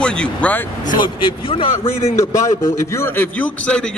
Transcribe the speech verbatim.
for you, right? Yeah. So if, if you're not reading the Bible, if you're if you say that you're